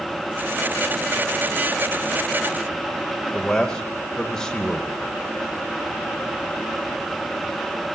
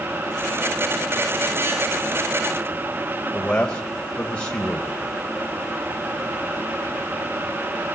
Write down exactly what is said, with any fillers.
the last of the sewer.